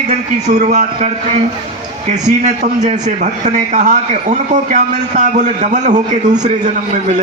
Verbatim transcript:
दिन की शुरुआत करते हैं। किसी ने तुम जैसे भक्त ने कहा कि उनको क्या मिलता है, बोले डबल होके दूसरे जन्म में मिले।